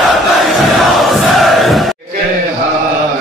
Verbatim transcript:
(no speech)